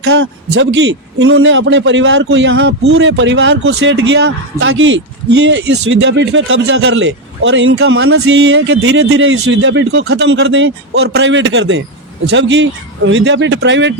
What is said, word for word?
रखा, जबकि इन्होंने अपने परिवार को यहाँ पूरे परिवार को सेट किया ताकि ये इस विद्यापीठ पे कब्जा कर ले। और इनका मानस यही है कि धीरे धीरे इस विद्यापीठ को खत्म कर दें और प्राइवेट कर दें, जबकि विद्यापीठ प्राइवेट